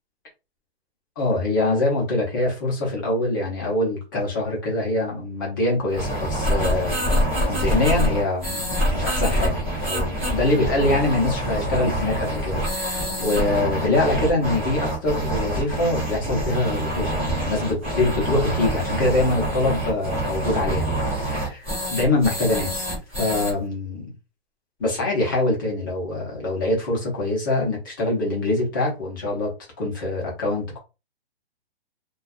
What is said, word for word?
اه، هي زي ما قلت لك، هي فرصة في الأول، يعني أول كذا شهر كده هي ماديا كويسة، بس آه، ذهنيا هي مش أحسن حاجة، أو ده اللي بيتقال لي يعني من الناس اللي اشتغلت هناك قبل كده. ودليل على كده إن دي أكتر وظيفة بيحصل فيها روتيشن، الناس بت- بتروح وتيجي، عشان كده دايما الطلب آه، موجود عليها، دايما محتاجة ناس. ف بس عادي، حاول تاني لو لو لقيت فرصة كويسة إنك تشتغل بالإنجليزي بتاعك، وإن شاء الله تكون في أكونت